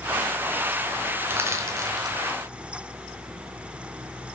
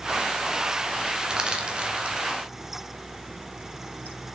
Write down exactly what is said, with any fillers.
(no speech)